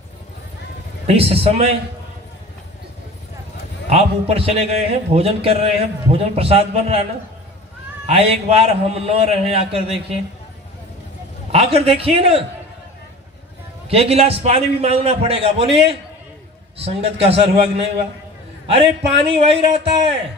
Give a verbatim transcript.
इस समय आप ऊपर चले गए हैं, भोजन कर रहे हैं, भोजन प्रसाद बन रहा है ना। आ एक बार हम न रहे, आकर देखिए, आकर देखिए ना कि एक गिलास पानी भी मांगना पड़ेगा। बोलिए संगत का असर हुआ कि नहीं हुआ? अरे पानी वही रहता है,